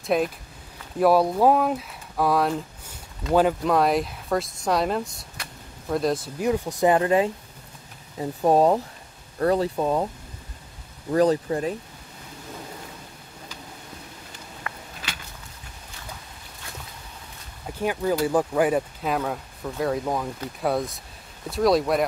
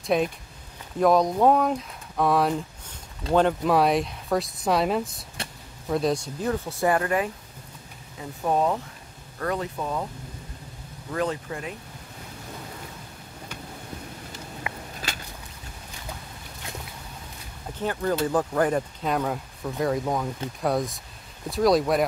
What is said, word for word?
Take y'all along on one of my first assignments for this beautiful Saturday in fall, early fall, really pretty. I can't really look right at the camera for very long because it's really wet out.